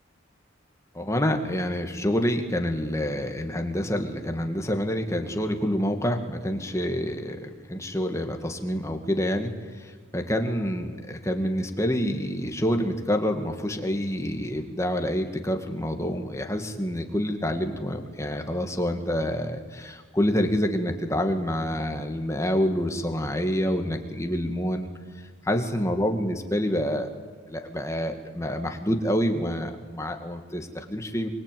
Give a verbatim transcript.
هو أنا يعني في شغلي كان ال الهندسة ال كان هندسة مدني، كان شغلي كلّه موقع، ما كانش ما كانش شغل يبقى تصميم أو كده يعني، فكان كان بالنسبة لي شغل متكرر ما فيهوش أي إبداع ولا أي ابتكار في الموضوع، يعني حاسس إن كل اللي اتعلمته يعني خلاص هو أنت كل تركيزك إنك تتعامل مع المقاول والصناعية وإنك تجيب المُوَن، حاسس الموضوع بالنسبة لي بقى لأ، بقى م محدود أوي وما وما وما بتستخدمش فيه